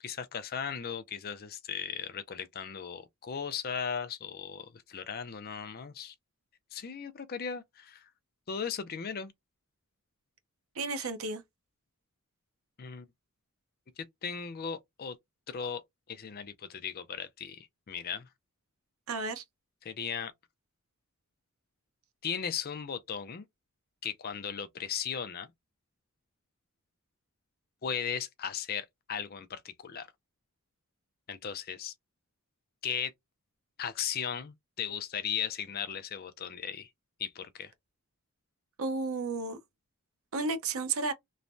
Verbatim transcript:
quizás cazando, quizás este, recolectando cosas o explorando nada más. Sí, yo creo que haría todo eso primero. Tiene sentido. Mm, yo tengo otro escenario hipotético para ti. Mira, A ver, sería, tienes un botón que cuando lo presiona puedes hacer algo en particular. Entonces, ¿qué acción te gustaría asignarle a ese botón de ahí? ¿Y por qué? uh, una acción sola.